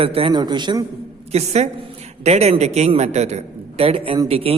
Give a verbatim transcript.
करते हैं न्यूट्रिशन किससे, dead and decaying matter, dead and decaying